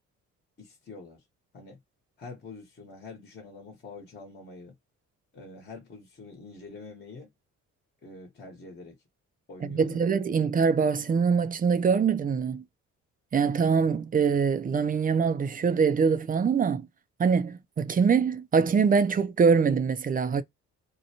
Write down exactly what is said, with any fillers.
istiyorlar. Hani her pozisyona, her düşen adama faul çalmamayı, e, her pozisyonu incelememeyi e, tercih ederek Evet, oynuyorlar. evet, Inter Barcelona maçında görmedin mi? Yani tamam, e, Lamine Yamal düşüyordu ediyordu falan ama hani hakemi hakemi ben çok görmedim mesela.